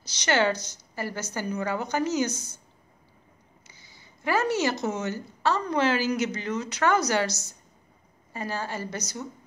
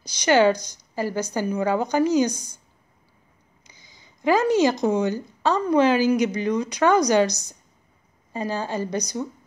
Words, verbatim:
shirt ألبس تنورة وقميص. رامي يقول I'm wearing blue trousers. أنا ألبس